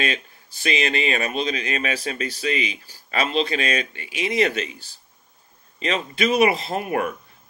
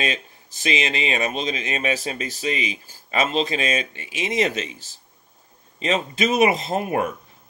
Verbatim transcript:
at C N N, I'm looking at M S N B C, I'm looking at any of these. You know, do a little homework.